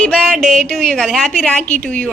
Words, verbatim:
Happy birthday to you కదా, happy Rakhi to you.